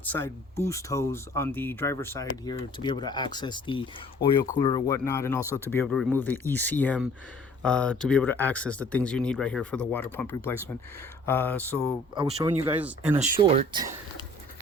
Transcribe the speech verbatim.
side boost hose on the driver's side here to be able to access the oil cooler or whatnot, and also to be able to remove the E C M uh, to be able to access the things you need right here for the water pump replacement. Uh, so I was showing you guys in a short